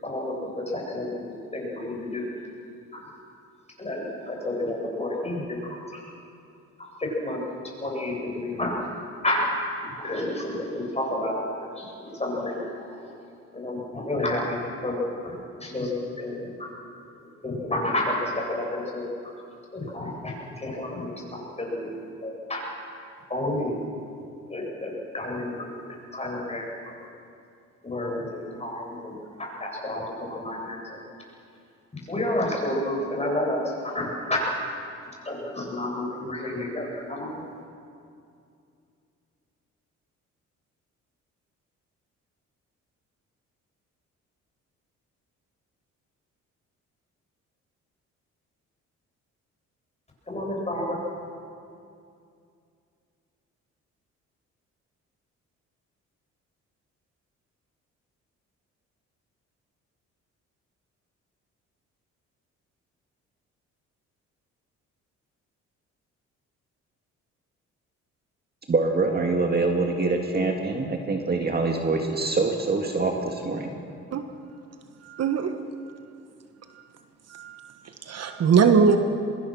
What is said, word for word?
power protection thing that we need to do. And then I told you that before, even six months, twenty-eight degrees. We talk about something, and I'm really happy for those in the stuff that I also take on responsibility, but only the time time where words and times and astrological reminders. We are still, and I love us. That's not really that time. Come on, Miss Barbara. Barbara, are you available to get a chant in? I think Lady Holly's voice is so, so soft this morning. Mm-hmm.